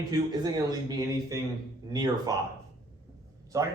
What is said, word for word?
two isn't going to leave me anything near five.